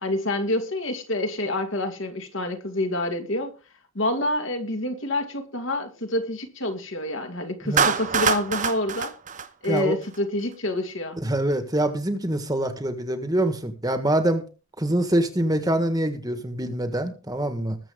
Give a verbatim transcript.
Hani sen diyorsun ya işte şey arkadaşlarım üç tane kızı idare ediyor. Valla e, bizimkiler çok daha stratejik çalışıyor yani. Hani kız kafası biraz daha orada Ya e, o stratejik çalışıyor. evet ya bizimkinin salaklığı bir de biliyor musun? Ya madem kızını seçtiğin mekana niye gidiyorsun bilmeden tamam mı?